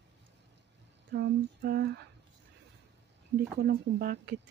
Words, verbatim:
Tampa. Hindi ko alam kung bakit